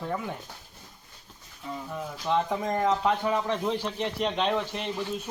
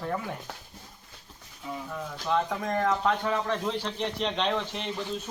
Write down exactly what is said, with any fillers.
એમ ને તો આ તમે આ પાછળ આપણે જોઈ શકીએ છીએ ગાયો છે એ બધું